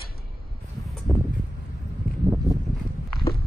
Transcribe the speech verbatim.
(no speech)